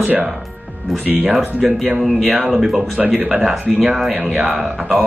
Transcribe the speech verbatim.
ya businya harus diganti yang ya lebih bagus lagi daripada aslinya, yang ya atau